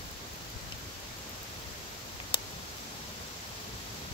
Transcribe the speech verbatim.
(no speech)